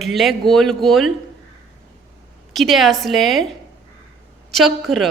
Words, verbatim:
व्हडले गोल गोल कितें आसलें चक्र